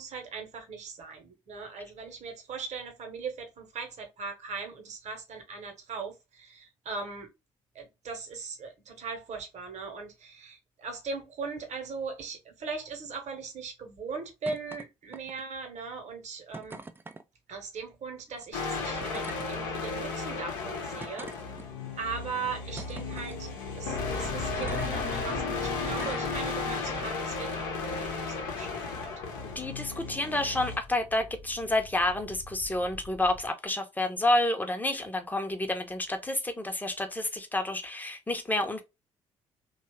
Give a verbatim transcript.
muss halt einfach nicht sein. Ne? Also wenn ich mir jetzt vorstelle, eine Familie fährt vom Freizeitpark heim und es rast dann einer drauf, ähm, das ist total furchtbar. Ne? Und aus dem Grund, also ich, vielleicht ist es auch, weil ich es nicht gewohnt bin mehr, ne? Und ähm, aus dem Grund, dass ich das nicht unbedingt den Nutzen davon sehe. Aber ich denke halt, es, es ist hier was nicht, glaube ich, eine Die diskutieren da schon, ach, da, da gibt es schon seit Jahren Diskussionen drüber, ob es abgeschafft werden soll oder nicht. Und dann kommen die wieder mit den Statistiken, dass ja statistisch dadurch nicht mehr un